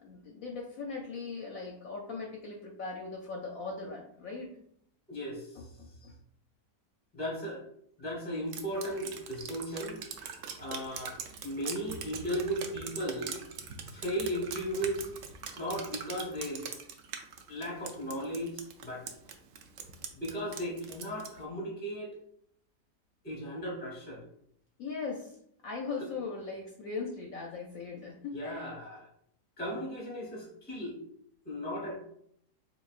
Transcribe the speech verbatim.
they definitely like automatically prepare you the, for the other one, right? Yes, that's a that's an important distinction. Uh, Many intelligent people fail interviews not because they lack of knowledge, but because they cannot communicate it under pressure. Yes, I also The- like experienced it as I said. yeah, communication is a skill, not a